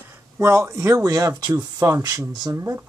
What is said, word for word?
Well, here we have two functions, and what